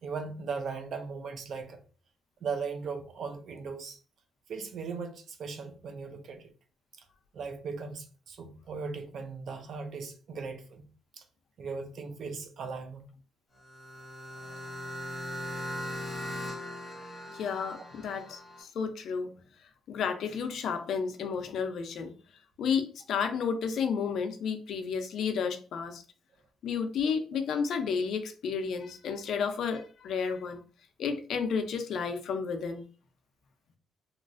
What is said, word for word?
Even the random moments like the raindrop on windows feels very much special when you look at it. Life becomes so poetic when the heart is grateful. Everything feels alive. Yeah, that's so true. Gratitude sharpens emotional vision. We start noticing moments we previously rushed past. Beauty becomes a daily experience instead of a rare one. It enriches life from within.